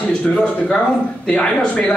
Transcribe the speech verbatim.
Støtter os, det gør hun. Det er ejendomsmægler.